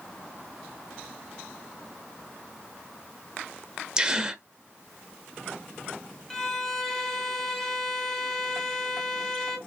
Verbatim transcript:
(no speech)